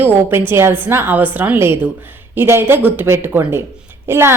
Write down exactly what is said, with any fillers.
Open చేయాల్సిన అవసరం లేదు. ఇదైతే గుర్తుపెట్టుకోండి. ఇలా